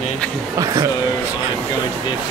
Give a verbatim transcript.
So I'm going to the